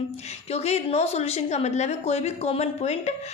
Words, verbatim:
क्योंकि no solution का मतलब है कोई भी कॉमन पॉइंट